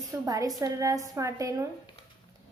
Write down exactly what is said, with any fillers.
ભારે સરેરાશ માટેનું